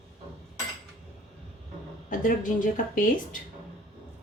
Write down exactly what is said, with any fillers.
अदरक जिंजर का पेस्ट,